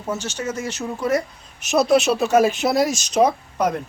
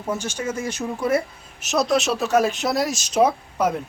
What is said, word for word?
পঞ্চাশ টাকা থেকে শুরু করে শত শত কালেকশনের স্টক পাবেন।